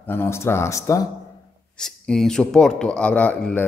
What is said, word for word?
la nostra asta, in supporto avrà il